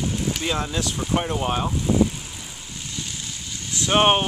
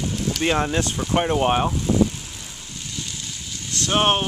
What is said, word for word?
We'll be on this for quite a while. So